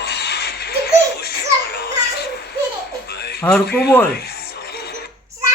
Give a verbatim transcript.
હરકું બોલ.